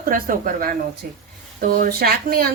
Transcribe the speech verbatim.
રસો કરવાનો છે. તો શાકની